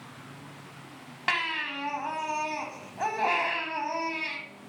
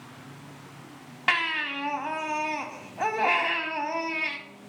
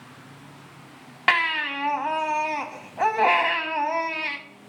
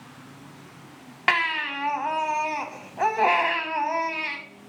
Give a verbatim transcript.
(no speech)